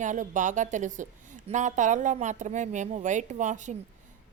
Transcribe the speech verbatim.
బాగా తెలుసు. నా తలలో మాత్రమే మేము వైట్ వాషింగ్